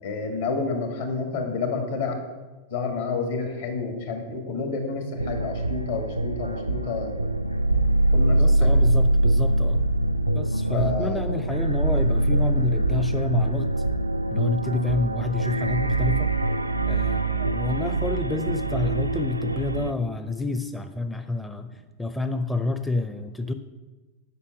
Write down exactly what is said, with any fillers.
آه، من اول لما محمد مثلا بلبن طلع ظهر معاه وزير الحلو ومش عارف ايه، كلهم بيعملوا نفس الحاجه، اشطوطه وشطوطه وشطوطه، كله نفس بس اه الحاجه. بالظبط بالظبط اه بس ف فاتمنى يعني الحقيقه ان هو يبقى في نوع من الابداع شويه مع الوقت، ان هو نبتدي فاهم واحد يشوف حاجات مختلفه. آه والله حوار البيزنس بتاع الادوات الطبيه ده لذيذ يعني، فاهم يعني احنا لو فعلا قررت تدوس